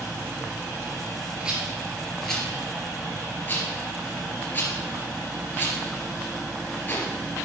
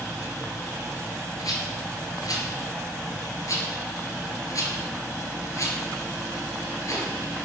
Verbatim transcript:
(no speech)